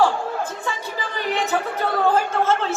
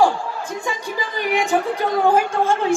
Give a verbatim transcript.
진상 규명을 위해 적극적으로 활동하고 있습니다.